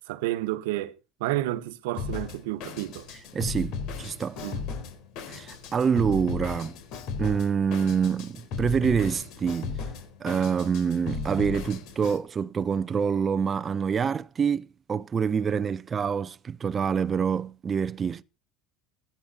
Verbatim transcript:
sapendo che magari non ti sforzi neanche più, capito? Eh sì, ci sta. Allora, mm, preferiresti ehm, avere tutto sotto controllo ma annoiarti oppure vivere nel caos più totale però divertirti?